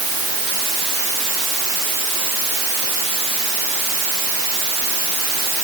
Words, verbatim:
(no speech)